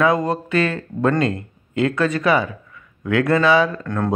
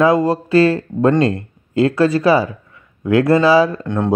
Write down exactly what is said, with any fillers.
બનાવ વખતે બંને એક જ કાર વેગન આર નંબર